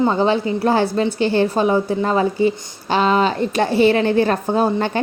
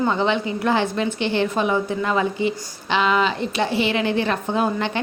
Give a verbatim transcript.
మగవాళ్ళకి ఇంట్లో హస్బెండ్స్కి hair fall అవుతున్నా, వాళ్ళకి ఇట్లా హెయిర్ అనేది రఫ్గా ఉన్నా కానీ